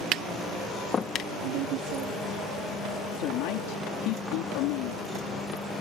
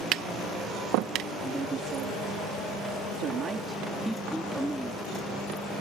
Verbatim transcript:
So it might keep you from